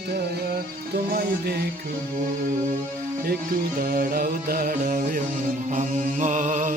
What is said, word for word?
তোমায় দেখবো, একটু দাঁড়াও দাঁড়াও মুহাম্মদ।